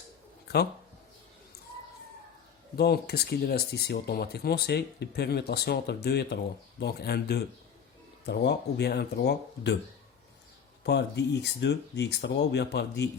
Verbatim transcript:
D'accord? Donc, qu'est-ce qu'il reste ici automatiquement? C'est les permutations entre deux et trois. Donc, un deux, trois ou bien un trois, deux. Par dx deux, dx trois ou bien par dx